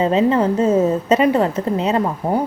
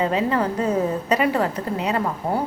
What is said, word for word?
வெண்ணெய் வந்து திரண்டு வரத்துக்கு நேரமாகும்.